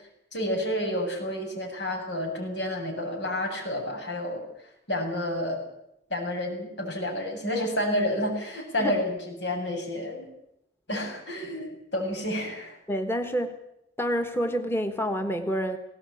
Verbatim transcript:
就也是有说一些他和中间的那个拉扯吧，还有两个两个人，呃，不是两个人，现在是三个人了，三个人之间那些东西。对，但是当然说这部电影放完，美国人